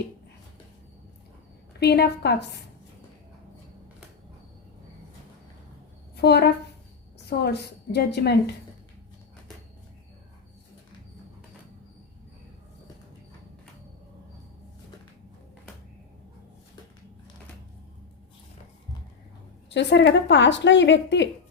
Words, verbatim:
Queen of Cups, Four of Swords, Judgment, చూసారు కదా, పాస్ట్లో ఈ వ్యక్తి